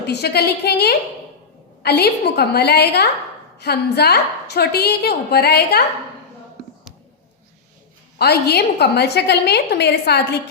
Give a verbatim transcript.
छोटी शक्ल लिखेंगे, अलिफ मुकम्मल आएगा, हमजा छोटी ए के ऊपर आएगा और ये मुकम्मल शक्ल में तो मेरे साथ लिखें